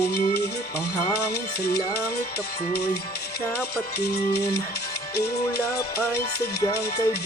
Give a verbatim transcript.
Umihip ang hangin sa langit, ako'y napatingin. Ulap ay sadyang kaibigan.